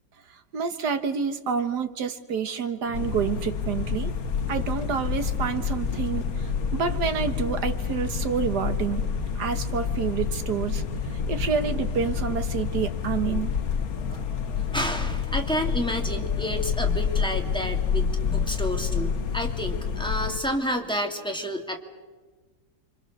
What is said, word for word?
My strategy is almost just patient and going frequently. I don't always find something, but when I do, it feels so rewarding. As for favorite stores, it really depends on the city I'm in. I can imagine it's a bit like that with bookstores too. I think uh, some have that special